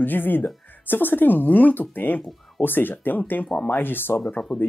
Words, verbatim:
de vida. Se você tem muito tempo, ou seja, tem um tempo a mais de sobra para poder